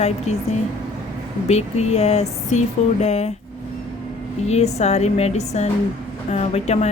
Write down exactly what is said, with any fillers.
type चीज़ें, bakery है, sea food है, ये सारे मेडिसन, विटामिन